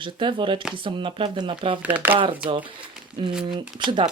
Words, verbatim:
że te woreczki są naprawdę, naprawdę bardzo mm, przydatne.